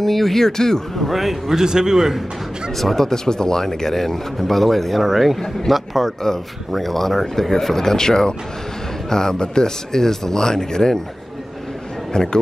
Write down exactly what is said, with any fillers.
You here too. Right, we're just everywhere. So I thought this was the line to get in. And by the way, the N R A, not part of Ring of Honor. They're here for the gun show. Um, but this is the line to get in. And it goes